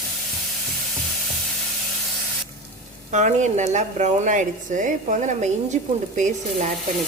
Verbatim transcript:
Onion நல்லா brown ஆயிடுச்சு. இப்போ வந்து நம்ம இஞ்சி பூண்டு பேஸ்ட் இதில் ஆட் பண்ணிக்கலாம்.